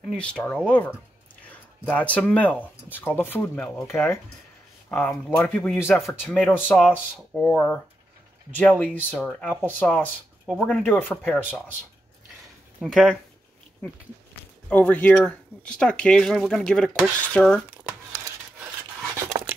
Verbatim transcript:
and you start all over. That's a mill. It's called a food mill, okay? Um, a lot of people use that for tomato sauce or jellies or applesauce. Well, we're going to do it for pear sauce. Okay? Over here, just occasionally, we're going to give it a quick stir.